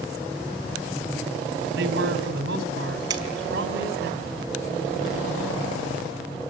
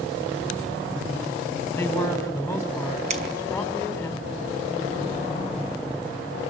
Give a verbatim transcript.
They were, for the most part,